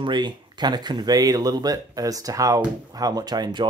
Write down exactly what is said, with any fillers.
kind of conveyed a little bit as to how how much I enjoy